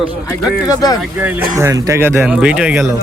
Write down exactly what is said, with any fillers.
টাকা দেন, বেট হয়ে গেল।